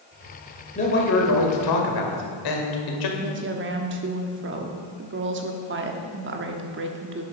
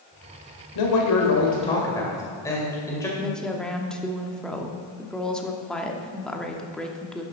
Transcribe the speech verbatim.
know what you're going to talk about, and it just Minutes yeah ran to and fro. The girls were quiet, about ready to break into a